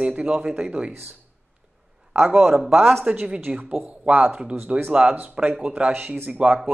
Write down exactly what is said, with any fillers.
cento e noventa e dois. Agora, basta dividir por quatro dos dois lados para encontrar x igual a quanto?